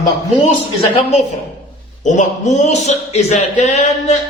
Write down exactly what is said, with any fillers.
مقموص إذا كان مفرد، ومقموص إذا كان